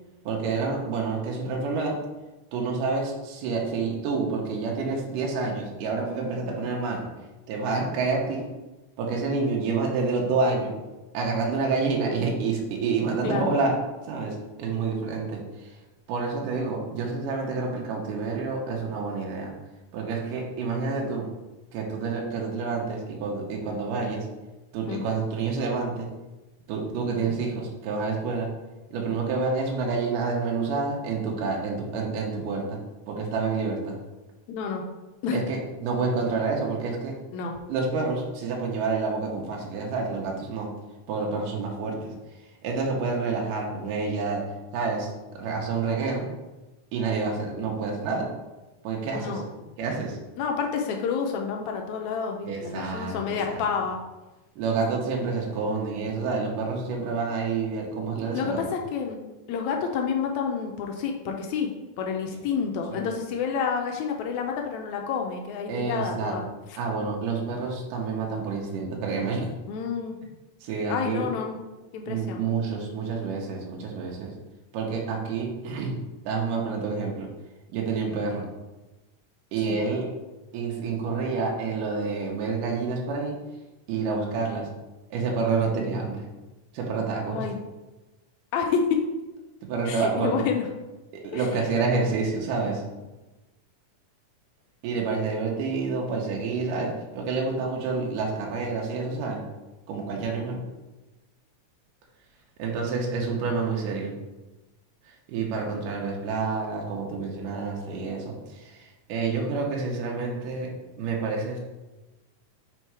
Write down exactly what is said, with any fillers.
porque era, bueno, antes otra enfermedad, tú no sabes si, si tú, porque ya tienes diez años y ahora fue que empezaste a poner mano, te vas a caer a ti, porque ese niño lleva desde los dos años agarrando una gallina y, y, y mandando a Claro. volar, ¿sabes? Es muy diferente. Por eso te digo, yo sinceramente creo que el cautiverio es una buena idea. Porque es que, imagínate tú, que tú te, que tú te levantes y cuando, y cuando vayas, tú, y cuando tu niño se levante, tú, tú que tienes hijos que van a la escuela, lo primero que ven es una gallina desmenuzada en tu, ca- en tu, en, en tu puerta, porque estaba en libertad. No, no, Es que no pueden controlar eso, porque es que no. los perros sí se pueden llevar en la boca con facilidad, ¿sabes? Los gatos no, porque los perros son más fuertes. Entonces puedes relajar con ella, ¿sabes? Hacer un reguero y nadie va a hacer, no puedes nada. Pues, ¿qué haces? No. ¿Qué haces? No, aparte se cruzan, van para todos lados, ¿viste? Las gallinas son Exacto, medias exacto. pavas. Los gatos siempre se esconden y eso, ¿sabes? Los perros siempre van ahí como es la Lo que ciudad. pasa es que los gatos también matan por sí, porque sí, por el instinto. Sí. Entonces, si ve la gallina, por ahí la mata, pero no la come, queda ahí tirada toda. Exacto. Ah, bueno, los perros también matan por instinto, créeme. Mm. Sí, Ay, no, aquí no. Qué m- impresión. muchos, muchas veces, muchas veces. Porque aquí, dame otro ejemplo. Yo tenía un perro y Sí. él in- incurría en lo de ver gallinas por ahí y ir a buscarlas. Ese perro no tenía hambre. Ese perro estaba gordo. Ay. Ay. Ese perro estaba Y gordo. bueno. Eh, Lo que hacía era ejercicio, ¿sabes? Y le parecía divertido, perseguir, ¿sabes? Porque le gustan mucho las carreras y eso, ¿sabes? Como cualquier animal. Entonces es un problema muy serio. Y para controlar las plagas, como tú mencionaste y eso. Eh, yo creo que sinceramente me parece